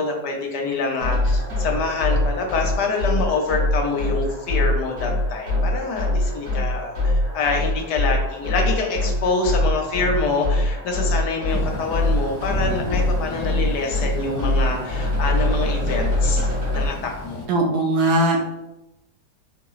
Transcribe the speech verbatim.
na pwede kanilang uh, samahan palabas para lang ma-overcome mo yung fear mo that time. Para at least hindi ka, uh, hindi ka lagi, lagi kang exposed sa mga fear mo, nasasanay mo yung katawan mo para kahit pa paano nalilesen yung mga, uh, ng mga events ng attack mo. Oo nga.